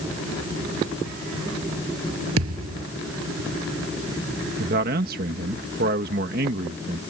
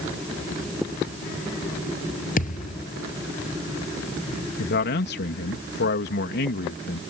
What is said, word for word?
without answering him, for I was more angry with him.